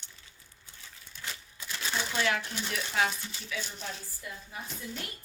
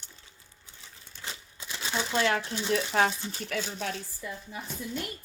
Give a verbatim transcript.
Hopefully I can do it fast and keep everybody's stuff nice and neat.